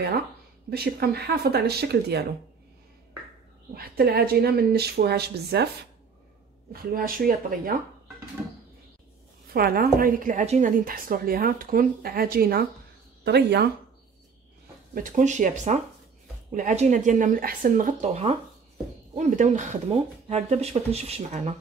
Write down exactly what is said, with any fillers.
باش يبقى محافظ على الشكل ديالو. وحتى العجينه ما نشفوهاش بزاف، نخلوها شويه طريه. فوالا هاي ديك العجينه اللي نتحصلوا عليها تكون عجينه طريه ما تكونش يابسه. والعجينه ديالنا من الاحسن نغطوها ونبداو نخدموا هكذا باش ما تنشفش معنا.